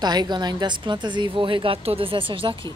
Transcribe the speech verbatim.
Tá regando ainda as plantas e vou regar todas essas daqui.